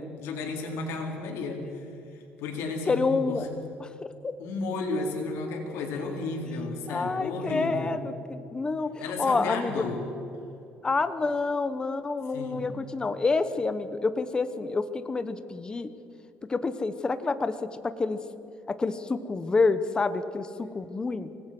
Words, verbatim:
jogaria em cima de macarrão e comeria. Porque era assim, Seria um, um. um molho, assim, pra qualquer coisa. Era horrível, sério, Ai, horrível. credo. Não. Era Ó, amigo. salgado. Ah, não, não, não, não ia Sim. curtir, não. Esse, amigo, eu pensei assim, eu fiquei com medo de pedir, porque eu pensei, será que vai parecer tipo aqueles, aquele suco verde, sabe? Aquele suco ruim?